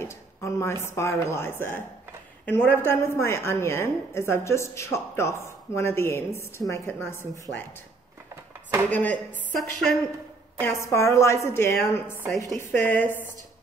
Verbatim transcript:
on my spiralizer. And what I've done with my onion is I've just chopped off one of the ends to make it nice and flat. So we're going to suction our spiralizer down, safety first.